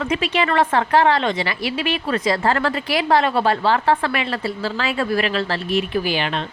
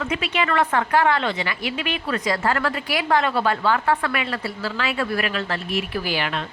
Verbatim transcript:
വർദ്ധിപ്പിക്കാനുള്ള സർക്കാർ ആലോചന എന്നിവയെക്കുറിച്ച് ധനമന്ത്രി കെ എൻ ബാലഗോപാൽ വാർത്താസമ്മേളനത്തിൽ നിർണായക വിവരങ്ങൾ നൽകിയിരിക്കുകയാണ്.